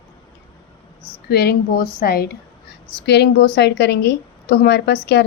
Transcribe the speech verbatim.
squaring both side, squaring both side करेंगे तो हमारे पास क्या